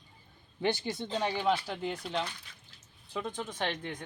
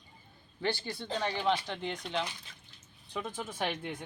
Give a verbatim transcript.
বেশ কিছুদিন আগে মাছটা দিয়েছিলাম, ছোট ছোট সাইজ দিয়েছে,